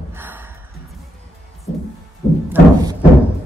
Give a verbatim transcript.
No.